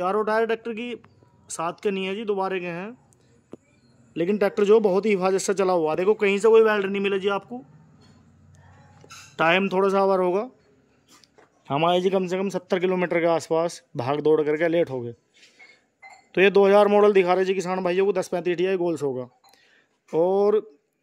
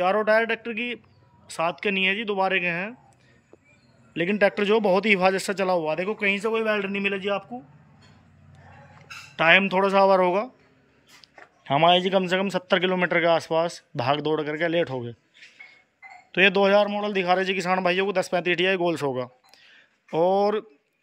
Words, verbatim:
चारों tyre tractor की साथ के नहीं है जी, दोबारा के हैं, लेकिन ट्रैक्टर जो बहुत ही हिफाजत से चला हुआ। देखो कहीं से कोई वेल्ड नहीं मिला जी आपको। टाइम थोड़ा सा ओवर होगा हमारे जी, कम से कम सत्तर किलोमीटर के आसपास भाग दौड़ करके लेट हो गए। तो ये दो हज़ार मॉडल दिखा रहे जी किसान भाइयों को, दस पैंतीस टी आई गोल्स होगा। और